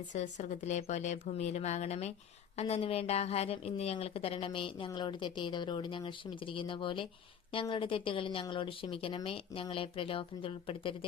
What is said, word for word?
സ്വർഗത്തിലെ പോലെ ഭൂമിയിലുമാകണമേ. അന്നു വേണ്ട ആഹാരം ഇന്ന് ഞങ്ങൾക്ക് തരണമേ. ഞങ്ങളോട് തെറ്റ് ചെയ്തവരോട് ഞങ്ങൾ ക്ഷമിച്ചിരിക്കുന്ന പോലെ ഞങ്ങളുടെ തെറ്റുകൾ ഞങ്ങളോട് ക്ഷമിക്കണമേ. ഞങ്ങളെ പ്രലോഭനത്തിൽ ഉൾപ്പെടുത്തരുതേ,